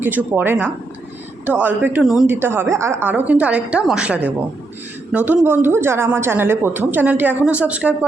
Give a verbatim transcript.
কিছু পড়ে না, তো অল্প একটু নুন দিতে হবে। আর আরও কিন্তু আরেকটা মশলা দেব। নতুন বন্ধু যারা আমার চ্যানেলে প্রথম, চ্যানেলটি এখনও সাবস্ক্রাইব